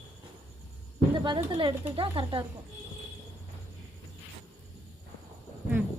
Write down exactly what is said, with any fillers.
இந்த பதத்தில் எடுத்துட்டா கரெக்டாக இருக்கும். ம்